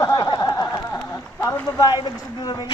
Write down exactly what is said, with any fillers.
Parang babae nagsundo naman.